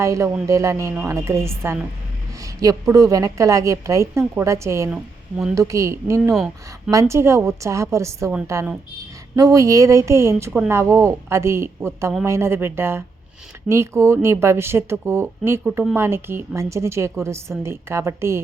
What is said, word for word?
స్థాయిలో ఉండేలా నేను అనుగ్రహిస్తాను. ఎప్పుడూ వెనక్కలాగే ప్రయత్నం కూడా చేయను. ముందుకి నిన్ను మంచిగా ఉత్సాహపరుస్తూ ఉంటాను. నువ్వు ఏదైతే ఎంచుకున్నావో అది ఉత్తమమైనది బిడ్డ. నీకు, నీ భవిష్యత్తుకు, నీ కుటుంబానికి మంచిని చేకూరుస్తుంది. కాబట్టి